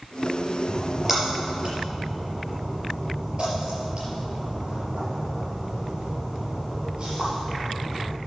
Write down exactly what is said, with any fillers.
(no speech)